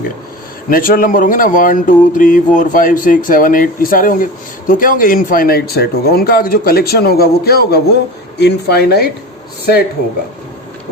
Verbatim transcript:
Natural number होंगे ना, one two three four five six seven eight, ये सारे होंगे, तो क्या होंगे, इनफाइनाइट सेट होगा। उनका जो कलेक्शन होगा वो क्या होगा, वो इनफाइनाइट सेट होगा।